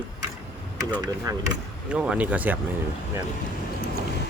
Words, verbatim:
พี่น้องเดินทางอยู่โอ้อันนี้ก็แซ่บเลยเนี่ย